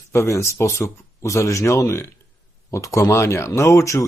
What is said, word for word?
w pewien sposób uzależniony od kłamania, nauczył